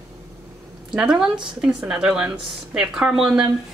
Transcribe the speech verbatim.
Netherlands? I think it's the Netherlands. They have caramel in them.